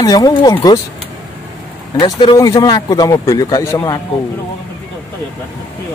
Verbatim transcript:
Ya wong Gus. Nek setir wong iso mlaku ta mobil yo gak iso mlaku.